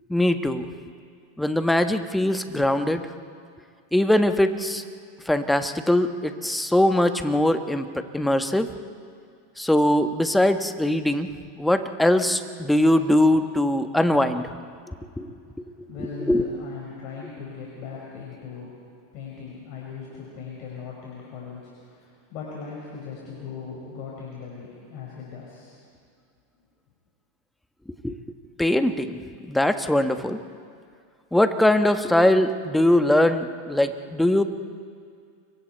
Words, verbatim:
Me too. When the magic feels grounded, even if it's fantastical, it's so much more imp- immersive. So, besides reading, what else do you do to unwind? Well, I'm trying to get back into painting. I used to paint a lot in college, but life just go got in the way as it does. Painting. That's wonderful. What kind of style do you learn? Like, do you